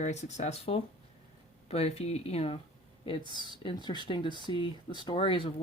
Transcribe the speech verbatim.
very successful. But if you, you know, it's interesting to see the stories of